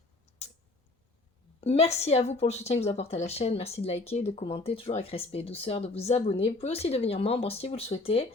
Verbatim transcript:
Merci à vous pour le soutien que vous apportez à la chaîne. Merci de liker, de commenter, toujours avec respect et douceur, de vous abonner. Vous pouvez aussi devenir membre si vous le souhaitez.